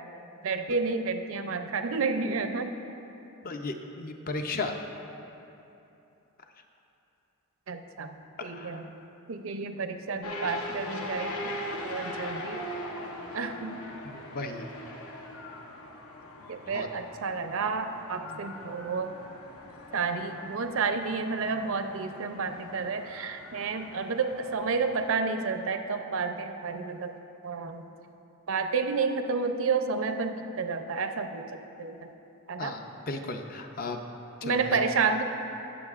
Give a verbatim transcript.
लड़के नहीं लड़कियां मार खाने लगी है ना। तो ये, ये परीक्षा। अच्छा ठीक है ठीक है, ये परीक्षा भी पास करनी जाएगी बहुत जल्दी। वही फिर अच्छा लगा आपसे, बहुत सारी बहुत सारी नहीं ऐसा लगा बहुत देर से हम बातें कर रहे हैं और मतलब समय का पता नहीं चलता है कब बातें हमारी मतलब बातें भी नहीं खत्म होती है और समय पर बीतता जाता है, ऐसा बोल सकते हैं है ना। हाँ बिल्कुल। आ, मैंने परेशान